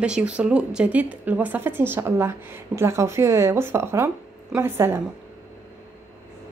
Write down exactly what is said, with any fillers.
باش يوصلوا جديد الوصفات ان شاء الله. نتلاقاو في وصفه اخرى، مع السلامه.